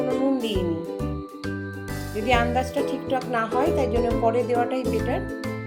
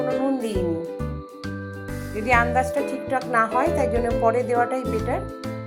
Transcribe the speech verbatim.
নুন দিইনি। যদি আন্দাজটা ঠিকঠাক না হয় তাই জন্য পরে দেওয়াটাই বেটার।